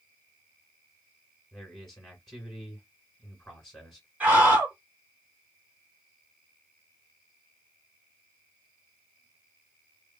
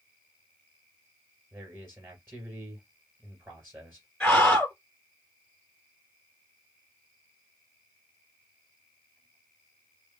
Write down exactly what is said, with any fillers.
There is an activity in process.